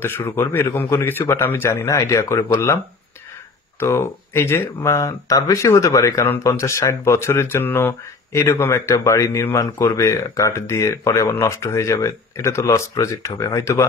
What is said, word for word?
শুরু করবে এরকম কোনো কিছু, বাট আমি জানি না, আইডিয়া করে বললাম। তো এই যে তার বেশি হতে পারে, কারণ পঞ্চাশ ষাট বছরের জন্য এরকম একটা বাড়ি নির্মাণ করবে কাঠ দিয়ে, পরে আবার নষ্ট হয়ে যাবে, এটা তো লস প্রজেক্ট হবে। হয়তোবা